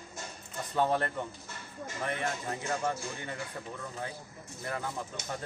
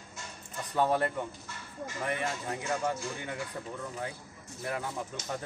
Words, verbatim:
अस्सलाम वालेकुम। मैं यहाँ जहांगीराबाद दूरी नगर से बोल रहा हूँ भाई। मेरा नाम अब्दुल खादिर